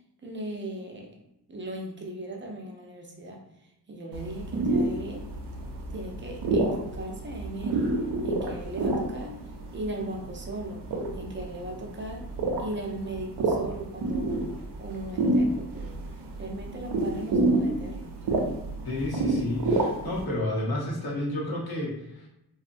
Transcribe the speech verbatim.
le, lo inscribiera también en la universidad. Y yo le dije que ya él tiene que enfocarse en él, y que a él le va a tocar ir al banco solo, y que a él le va a tocar ir al médico solo cuando uno esté. Realmente los padres no son eternos. Sí, sí, sí. No, pero además está bien, yo creo que